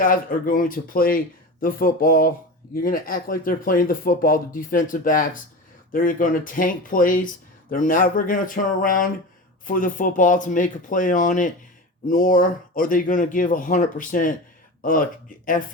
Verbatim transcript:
guys are going to play the football. You're going to act like they're playing the football, the defensive backs. They're going to tank plays. They're never going to turn around for the football to make a play on it, nor are they going to give one hundred percent uh, effort.